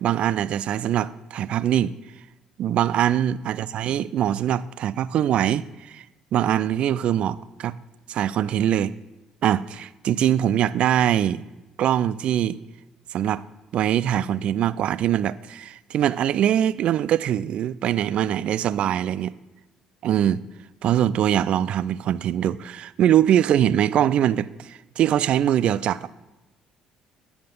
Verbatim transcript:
บางอันอาจจะใช้สำหรับถ่ายภาพนิ่งบางอันอาจจะใช้เหมาะสำหรับถ่ายภาพเคลื่อนไหวบางอันที่คือเหมาะกับสายคอนเทนต์เลยอ่ะจริงๆผมอยากได้กล้องที่สำหรับไว้ถ่ายคอนเทนต์มากกว่าที่มันแบบที่มันอันเล็กๆแล้วมันก็ถือไปไหนมาไหนได้สบายอะไรเงี้ยเออเพราะส่วนตัวอยากลองทำเป็นคอนเทนต์ดูไม่รู้พี่เคยเห็นไหมกล้องที่มันแบบที่เขาใช้มือเดียวจับอะ